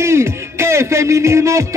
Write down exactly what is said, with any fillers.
Que feminino